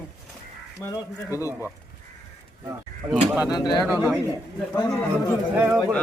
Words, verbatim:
Kudu po. Panan reano na.